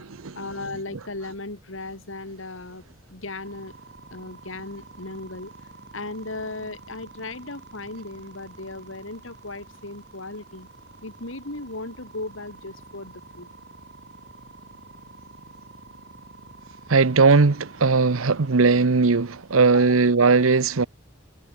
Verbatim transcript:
uh, like a lemongrass and uh, gan uh, ganangal. And uh, I tried to find them, but they weren't of quite same quality. It made me want to go back just for the food. I don't uh, blame you. Uh, always